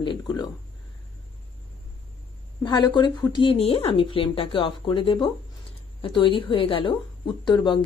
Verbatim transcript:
প্লেটগুলো ভালো করে ফুটিয়ে নিয়ে আমি ফ্লেমটাকে অফ করে দেব। তৈরি হয়ে গেল উত্তরবঙ্গ